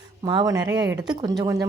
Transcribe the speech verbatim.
மாவு நிறையா எடுத்து கொஞ்சம் கொஞ்சம்